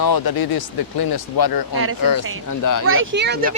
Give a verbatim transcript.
know that it is the cleanest water on earth. And, uh, right yeah, here in the yeah.